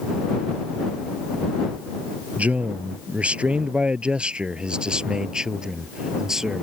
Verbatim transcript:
Joan, restrained by a gesture, has dismayed children and servants.